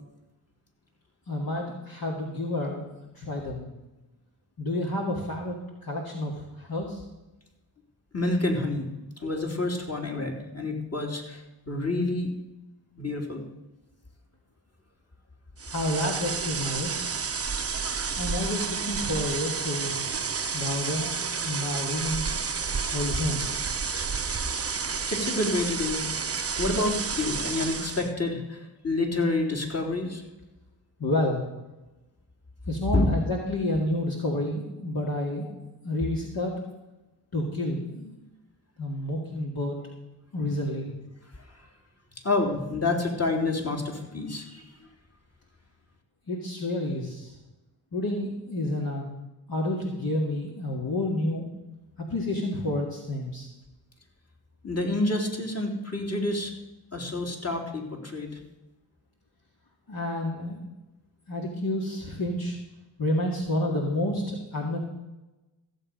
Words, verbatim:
I might have to give her a try then. Do you have a favorite collection of hers? Milk and Honey was the first one I read, and it was really beautiful. I will add that to my list. I'm always looking for ways to broaden my reading horizons. It's a good way to do it. What about you? Any unexpected literary discoveries? Well, it's not exactly a new discovery, but I revisited To Kill the Mockingbird recently. Oh, that's a timeless masterpiece. It really is. Reading is an uh, adult gave me a whole new appreciation for its themes. The injustice and prejudice are so starkly portrayed. And Atticus Finch remains one of the most admired